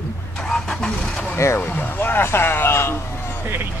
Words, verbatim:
There we go. Wow.